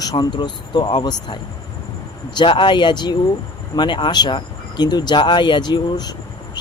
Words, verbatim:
সন্ত্রস্ত অবস্থায়। জাআ ইয়াজিউ মানে আসা, কিন্তু জাআ ইয়াজিউর